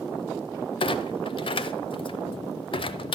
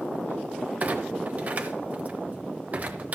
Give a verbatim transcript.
(no speech)